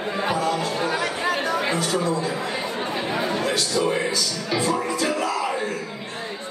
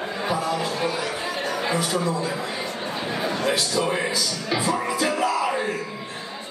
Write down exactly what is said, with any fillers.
Paramos nuestro nombre. Esto es For the Line.